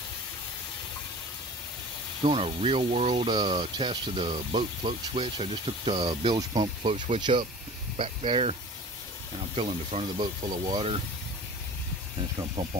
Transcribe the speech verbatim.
Doing a real world uh, test of the boat float switch. I just took the bilge pump float switch up back there, and I'm filling the front of the boat full of water, and it's going to pump on